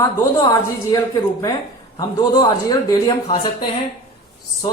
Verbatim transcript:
दो दो आरजीजीएल के रूप में हम दो दो आरजीएल डेली हम खा सकते हैं।